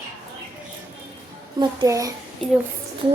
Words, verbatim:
ಮತ್ತು ಇದು